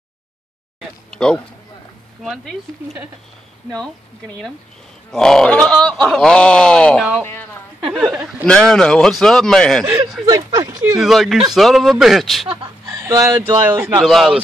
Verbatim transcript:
Go. You want these? No? You gonna eat them? Oh, yeah. Oh, oh, oh. oh. Nana. Nana, what's up, man? She's like, fuck you. She's like, you son of a bitch. Delilah, Delilah's not Delilah's